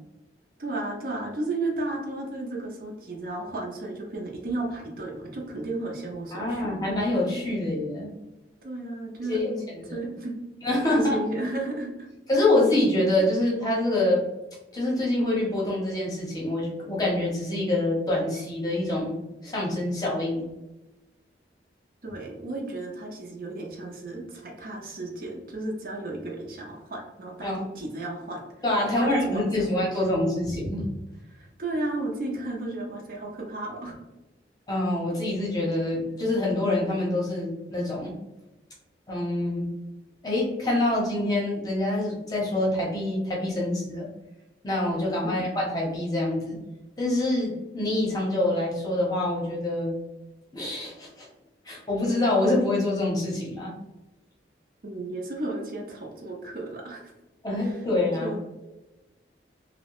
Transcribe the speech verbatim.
对啊，对啊，就是因为大家都要在这个时候急着要换，所以就变得一定要排队嘛，就肯定会有先后顺啊，序。还蛮有趣的耶，对啊，就谢谢钱的。这谢谢你。可是我自己觉得，就是它这个，就是最近汇率波动这件事情，我我感觉只是一个短期的一种上升效应。对，我也觉得它其实有点像是踩踏事件，就是只要有一个人想要换，然后大家就嗯，急着要换，对啊，台湾人不是它就一直往最喜欢做这种事情。对啊，我自己看都觉得哇塞，好可怕哦。嗯，我自己是觉得，就是很多人他们都是那种，嗯，诶，看到今天人家是在说台币台币升值了，那我就赶快换嗯，台币这样子。但是你以长久来说的话，我觉得我不知道，我是不会做这种事情啦。嗯，也是会有一些炒作客啦，呃，对啦，就